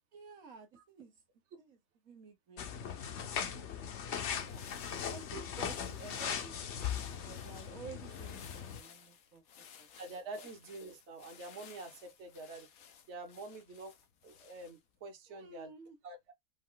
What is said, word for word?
Yeah, the thing is, the thing is giving me great want to just um like I already told this to my younger brother. That their daddy is doing this now, and their mommy accepted their daddy. Their mommy did not um question their Mm, father.